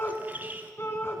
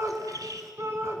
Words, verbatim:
Thank you.